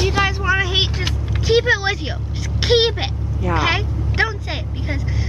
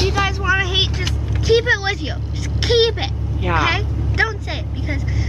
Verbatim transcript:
If you guys want to hate, just keep it with you. Just keep it. Yeah. Okay? Don't say it because